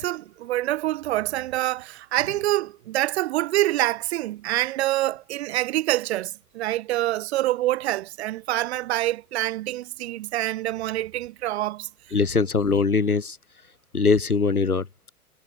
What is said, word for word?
So wonderful thoughts, and uh, I think uh, that's a would be relaxing and uh, in agricultures, right? Uh, so robot helps and farmer by planting seeds and uh, monitoring crops. Lessons of loneliness, less human error.